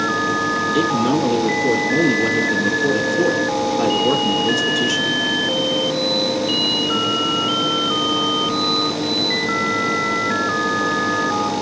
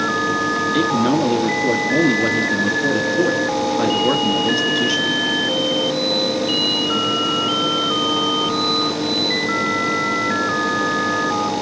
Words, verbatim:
It can normally record only what has been reported for it by the working of institution.